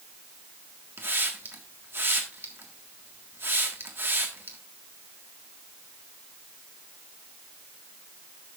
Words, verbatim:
(no speech)